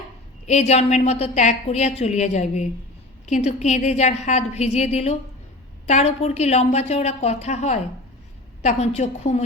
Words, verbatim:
এই জন্মের মতো ত্যাগ করিয়া চলিয়া যাইবে। কিন্তু কেঁদে যার হাত ভিজিয়ে দিল তার উপর কি লম্বা চওড়া কথা হয়? তখন চক্ষু